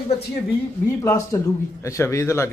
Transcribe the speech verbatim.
ਬੱਚੀ ਵੀਹ ਵੀਹ ਪਲੱਸ ਚੱਲੂਗੀ। ਅੱਛਾ ਵੀਹ ਤੇ ਲੱਗ